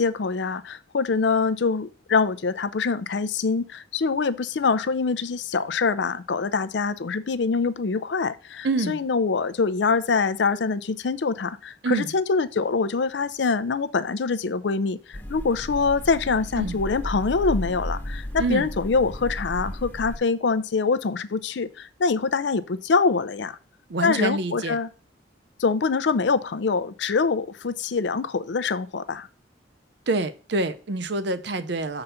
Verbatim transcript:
借口呀，或者呢，就让我觉得他不是很开心。所以我也不希望说因为这些小事儿吧，搞得大家总是别别扭扭不愉快。所以嗯。呢，我就一而再再而三地去迁就她。可是嗯。迁就的久了，我就会发现，那我本来就这几个闺蜜，如果说再这样下去，嗯。我连朋友都没有了。那别人嗯。总约我喝茶、喝咖啡、逛街，我总是不去，那以后大家也不叫我了呀。那完全人理解。活着，总不能说没有朋友，只有夫妻两口子的生活吧。对对，你说得太对了。